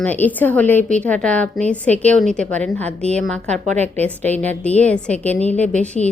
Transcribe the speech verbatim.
ইচ্ছা হলে এই পিঠাটা আপনি সেকেও নিতে পারেন, হাত দিয়ে মাখার পর একটা স্ট্রেইনার দিয়ে সেকে নিলে বেশি